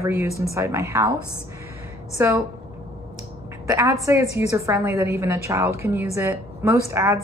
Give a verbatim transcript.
ever used inside my house. So the ads say it's user-friendly, that even a child can use it. Most ads